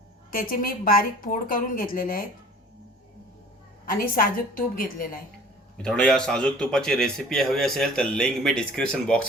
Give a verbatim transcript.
त्याचे मी बारीक फोड करून घेतलेले आहेत आणि साजूक तूप घेतलेलं आहे. मित्रांनो, या साजूक तुपाची रेसिपी हवी असेल तर लिंक मी डिस्क्रिप्शन बॉक्स